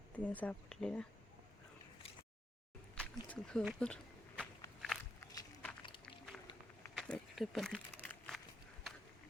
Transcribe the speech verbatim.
तिने सापडलेला घर इकडे पण